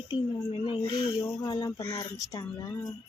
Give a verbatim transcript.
நம்ம என்ன இங்கேயும் யோகாலாம் பண்ண ஆரம்பிச்சிட்டாங்களா?